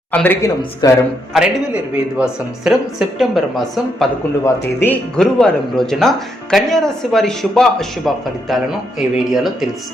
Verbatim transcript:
అందరికీ నమస్కారం. రెండు వేల ఇరవై ఐదవ సంవత్సరం సెప్టెంబర్ మాసం పదకొండవ తేదీ గురువారం రోజున కన్యా రాశి వారి శుభ అశుభ ఫలితాలను ఈ వీడియోలో తెలుసు